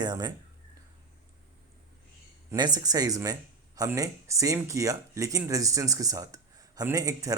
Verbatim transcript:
हमें next exercise में हमने सेम किया लेकिन रेजिस्टेंस के साथ। हमने एक